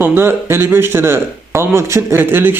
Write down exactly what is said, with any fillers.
Sonunda elli beş TL almak için evet elli